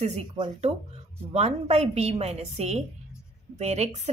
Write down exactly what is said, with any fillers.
is equal to one by b minus a, where x